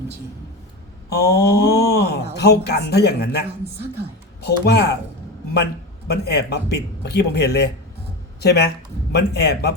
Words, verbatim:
อ๋อเท่ากันถ้าอย่างนั้นนะเพราะว่ามันมันแอบมาปิดเมื่อกี้ผมเห็นเลยใช่ไหมมันแอบมา